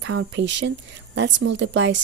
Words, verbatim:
pound patient. Let's multiply